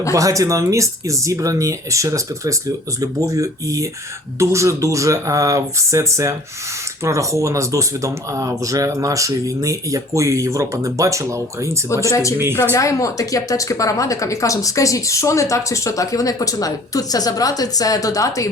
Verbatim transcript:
Багаті на вміст і зібрані, ще раз підкреслюю, з любов'ю, і дуже-дуже все це прораховано з досвідом а, вже нашої війни, якої Європа не бачила, а українці, От, бачите, вміють. До речі, відправляємо такі аптечки парамедикам і кажемо, скажіть, що не так чи що так, і вони починають тут це забрати, це додати.